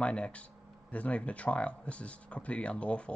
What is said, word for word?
my necks. There's not even a trial. This is completely unlawful.